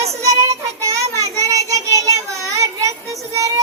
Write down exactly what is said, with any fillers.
सुधारणा खाता माझा राजा गेल्यावर रक्त सुधारणा